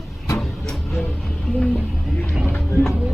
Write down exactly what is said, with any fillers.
Hmm.